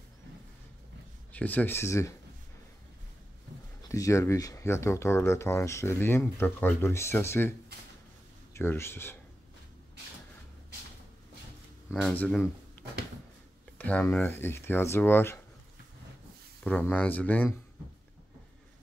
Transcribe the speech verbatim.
Keçək sizi digər bir yataq otağı ilə tanış edeyim. Bura koridor hissəsi görürsünüz. Mənzilin təmirə ehtiyacı var. Bura mənzilin